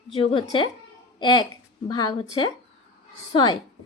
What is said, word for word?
যোগ হচ্ছে এক, ভাগ হচ্ছে ছয়।